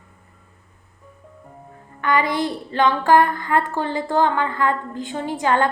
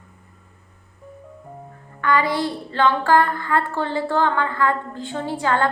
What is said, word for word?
আর এই লঙ্কা হাত করলে তো আমার হাত ভীষণই জ্বালা